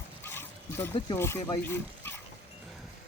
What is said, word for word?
ਦੁੱਧ ਚੋ ਕੇ ਬਾਈ ਜੀ